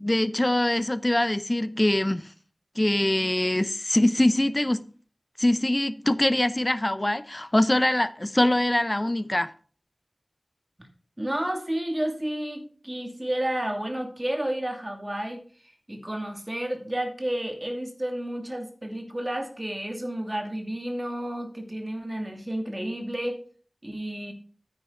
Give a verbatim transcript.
De hecho, eso te iba a decir que, que sí, sí, sí te gust sí, sí, tú querías ir a Hawái o solo era la, solo era la única. No, sí, yo sí quisiera, bueno, quiero ir a Hawái y conocer, ya que he visto en muchas películas que es un lugar divino, que tiene una energía increíble